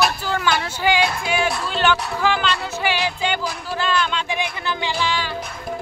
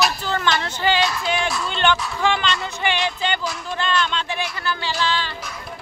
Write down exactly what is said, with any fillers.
প্রচুর মানুষ হয়েছে, দুই লক্ষ মানুষ হয়েছে বন্ধুরা আমাদের এখানে মেলা।